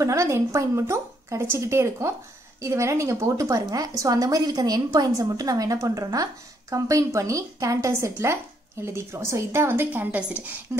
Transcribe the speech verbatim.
பண்ணாலும் அந்த end point மட்டும் கிடைச்சிக்கிட்டே இருக்கும். இது வேணால் நீங்கள் போட்டு பாருங்கள். ஸோ அந்த மாதிரி இருக்க அந்த எண்ட் பாயிண்ட்ஸை மட்டும் நம்ம என்ன பண்ணுறோன்னா கம்பைன் பண்ணி கேண்டர் செட்டில் எழுதிக்கிறோம். ஸோ இதுதான் வந்து கேண்டர் செட். இந்த